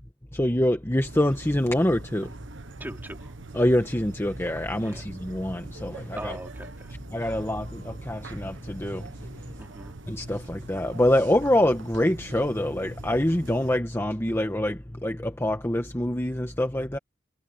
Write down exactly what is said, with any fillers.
So you're you're still on season one or two? Two, two. Oh, you're on season two. Okay, all right. I'm on season one, so like I got, oh, okay, okay. I got a lot of catching up to do and stuff like that. But like overall, a great show though. Like I usually don't like zombie like or like like apocalypse movies and stuff like that.